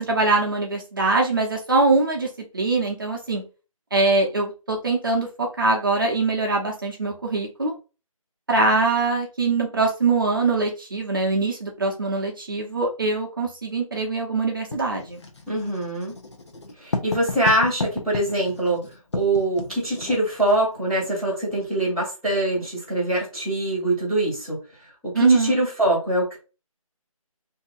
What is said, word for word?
trabalhar numa universidade, mas é só uma disciplina, então assim, eh, eu tô tentando focar agora em melhorar bastante o meu currículo, para que no próximo ano letivo, né, o início do próximo ano letivo, eu consiga emprego em alguma universidade. Uhum. E você acha que, por exemplo, o que te tira o foco, né, você falou que você tem que ler bastante, escrever artigo e tudo isso. O que te Uhum. tira o foco é o